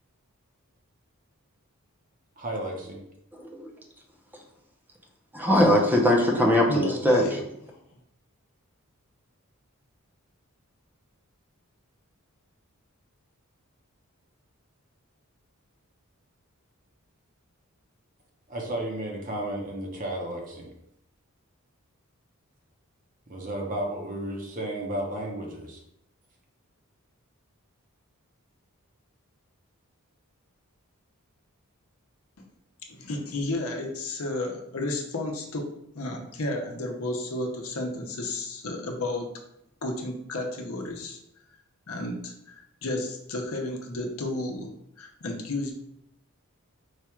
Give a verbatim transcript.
Hi, Lexi. Hi, Lexi. Thanks for coming up to the stage. I saw you made a comment in the chat, Lexi. Was that about what we were saying about languages? Yeah, it's a response to uh, yeah, there was a lot of sentences uh, about putting categories and just uh, having the tool and use